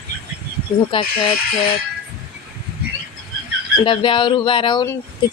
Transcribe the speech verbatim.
झोका खेळत खेळत डब्यावर उभा राहून